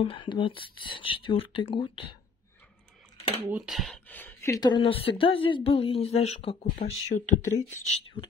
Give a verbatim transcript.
двадцать четвёртый год. Вот. Фильтр у нас всегда здесь был. Я не знаю, что какой по счету. Третий, четвертый.